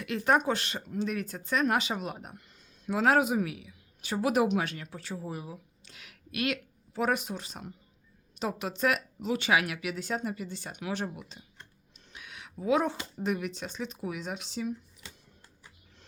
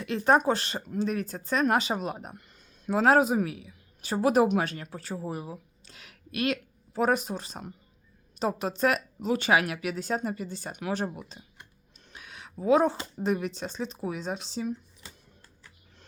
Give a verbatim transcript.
І також, дивіться, це наша влада. Вона розуміє, що буде обмеження по Чугуєву і по ресурсам. Тобто це влучання п'ятдесят на п'ятдесят може бути. Ворог дивиться, слідкує за всім.